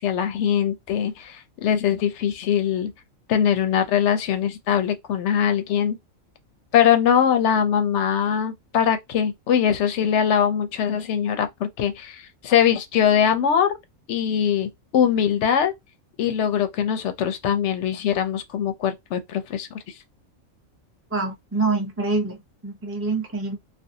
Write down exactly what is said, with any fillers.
a la gente, les es difícil tener una relación estable con alguien. Pero no, la mamá, ¿para qué? Uy, eso sí le alabo mucho a esa señora porque se vistió de amor y humildad y logró que nosotros también lo hiciéramos como cuerpo de profesores. Wow, no, increíble, increíble, increíble.